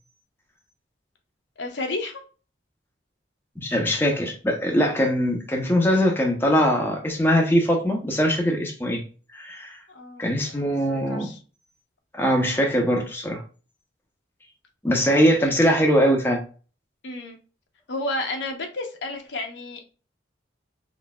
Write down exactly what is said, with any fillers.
آه، فريحة. مش مش فاكر ب- لا، كان كان في مسلسل كان طالع اسمها فيه فاطمة، بس انا مش فاكر اسمه ايه. كان اه لا، اسمه، متذكرش. اه مش فاكر برضه الصراحة. بس هي تمثيلها حلو قوي فعلا. امم هو انا بدي اسألك يعني،